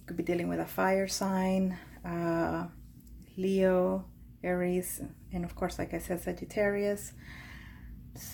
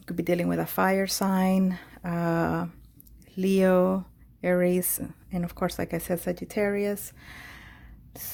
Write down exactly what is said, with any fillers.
You could be dealing with a fire sign, uh, Leo, Aries, and of course, like I said, Sagittarius.